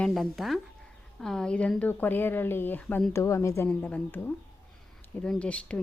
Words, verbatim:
Brand ಅಂತ. ಇದೊಂದು ಕೊರಿಯರಲ್ಲಿ ಬಂತು, ಅಮೆಝಾನಿಂದ ಬಂತು. ಇದೊಂದು ಜಸ್ಟ್